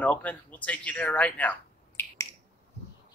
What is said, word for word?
Open. We'll take you there right now.